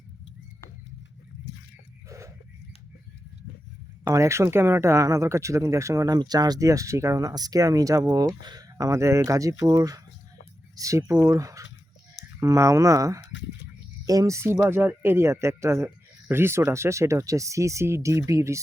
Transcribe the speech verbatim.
আমার অ্যাকশন ক্যামেরাটা আনা দরকার ছিল, কিন্তু অ্যাকশন ক্যামেরাটা আমি চার্জ দিয়ে আসছি, কারণ আজকে আমি যাব আমাদের গাজীপুর, শ্রীপুর, মাওনা, এমসি বাজার এরিয়াতে একটা রিসোর্ট আছে, সেটা হচ্ছে সিসিডিবি রিসোর্ট।